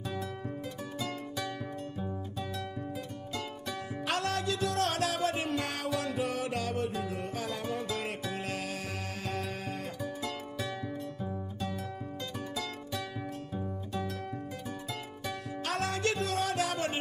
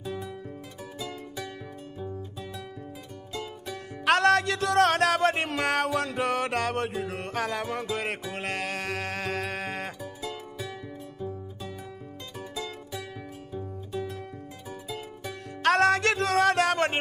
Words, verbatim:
Ala jituro dabo di ma wondo dabo judo ala mongore kula. Ala jituro dabo di